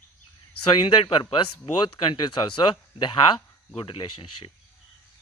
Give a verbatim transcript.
So in that purpose, both countries also they have good relationship.